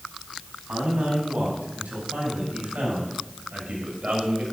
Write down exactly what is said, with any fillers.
On and on he walked until finally he found, I give you a thousand